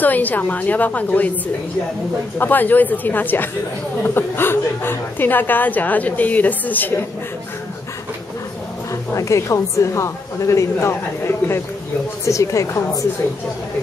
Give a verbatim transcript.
受影响吗？你要不要换个位置？要、啊、不然你就一直听他讲，听他刚刚讲要去地狱的事情，还可以控制哈，我那个灵动可以自己可以控制。